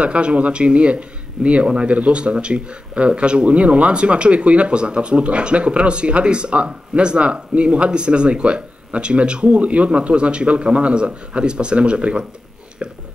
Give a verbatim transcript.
Da kažemo, znači nije nije onaj vjerodostojna, znači e, kaže u njenom lancu ima čovjek koji je nepoznat apsolutno. Znači neko prenosi hadis, a ne zna ni mu hadis se ne zna i ko je. Znači međhul i odmah to je znači velika mana za hadis pa se ne može prihvatiti.